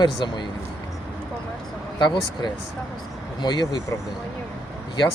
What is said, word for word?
Помер за мої гріхи. Помер за мої та воскрес. Та воскрес. В моє виправдання. Моє виправдання. Я